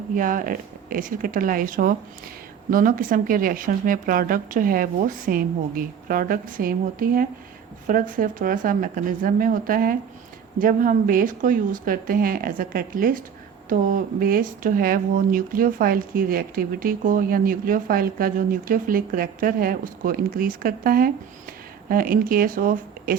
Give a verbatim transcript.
या acid catalysed हो, दोनों किस्म के रिएक्शंस में प्रोडक्ट जो है वो सेम होगी। प्रोडक्ट सेम होती है, फ़र्क सिर्फ थोड़ा सा मैकेनिज़्म में होता है। जब हम बेस को यूज़ करते हैं एज अ कैटलिस्ट तो बेस जो है वो न्यूक्लियोफाइल की रिएक्टिविटी को या न्यूक्लियोफाइल का जो न्यूक्लियोफिलिक करैक्टर है उसको इंक्रीज़ करता है। In case of